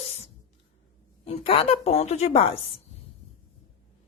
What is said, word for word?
em cada ponto de base.